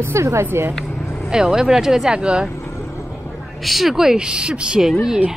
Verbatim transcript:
四十块钱。哎呦，我也不知道这个价格是贵是便宜。